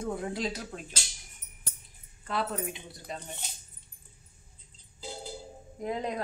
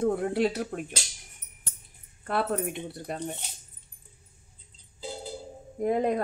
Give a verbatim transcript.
இது ஒரு ரெண்டு லிட்டர் பிடிக்கும். காப்பர் வீட்டு கொடுத்துருக்காங்க. ஏழை